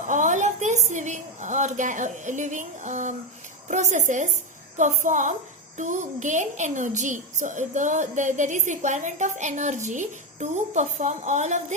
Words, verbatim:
All of these living organ uh, living um, processes perform to gain energy. So the, the there is requirement of energy to perform all of this.